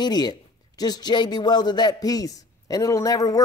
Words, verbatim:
idiot. Just J B welded that piece, and it'll never work.